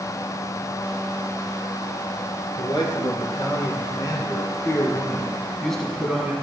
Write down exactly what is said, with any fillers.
The wife of a battalion commander, feared woman, used to put on